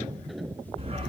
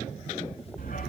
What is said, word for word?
(no speech)